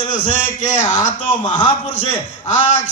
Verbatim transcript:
કે આ તો મહાપુરુષે આ